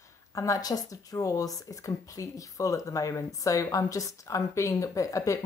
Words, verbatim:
and that chest of drawers is completely full at the moment. So I'm just, I'm being a bit, a bit